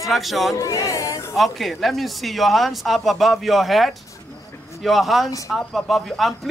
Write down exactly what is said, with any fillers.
Instruction? Yes. Okay, let me see your hands up above your head. Your hands up above you. And please